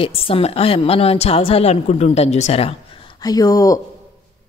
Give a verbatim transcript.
మనం చాలాసార్లు అనుకుంటుంటాం చూసారా, అయ్యో